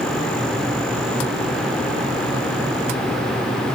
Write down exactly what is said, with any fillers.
(no speech)